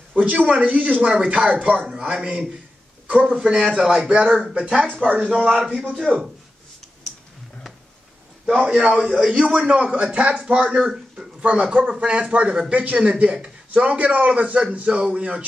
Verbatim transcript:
What you want is you just want a retired partner. I mean, corporate finance I like better, but tax partners know a lot of people too. Don't, you know, you wouldn't know a tax partner from a corporate finance partner if a bitch in the dick. So don't get all of a sudden so, you know,